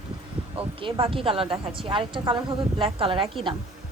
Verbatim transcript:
ওকে, বাকি কালার দেখাচ্ছি। আরেকটা কালার হবে ব্ল্যাক কালার, একই দাম।